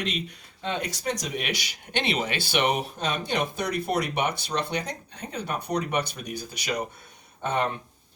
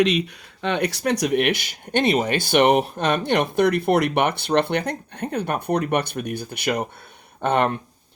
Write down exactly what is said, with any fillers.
pretty uh, expensive-ish anyway, so, um, you know, thirty, forty bucks roughly. I think I think it was about forty bucks for these at the show. Um,